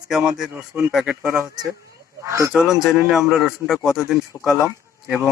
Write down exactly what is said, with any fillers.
আজকে আমাদের রসুন প্যাকেট করা হচ্ছে, তো চলুন জেনে নিই আমরা রসুনটা কতদিন শুকালাম এবং